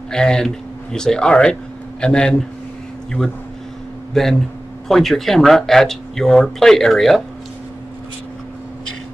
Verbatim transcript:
And you say, all right, and then you would then point your camera at your play area